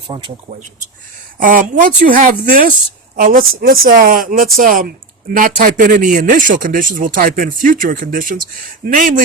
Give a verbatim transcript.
differential equations. Um, once you have this, uh, let's let's uh, let's um, not type in any initial conditions. We'll type in future conditions, namely